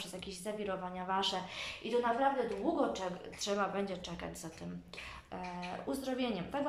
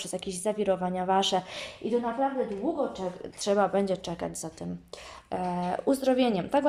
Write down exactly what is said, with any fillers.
przez jakieś zawirowania Wasze i to naprawdę długo trzeba będzie czekać za tym e, uzdrowieniem. Tak